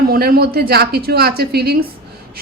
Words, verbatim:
মনের মধ্যে যা কিছু আছে ফিলিংস